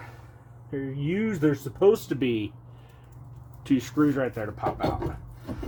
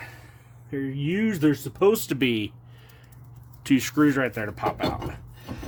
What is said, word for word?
They're used, they're supposed to be two screws right there to pop out.